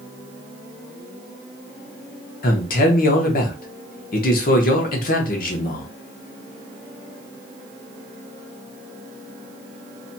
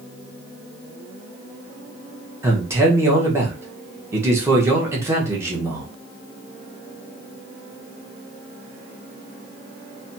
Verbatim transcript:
Come, tell me all about it. It is for your advantage, Imam.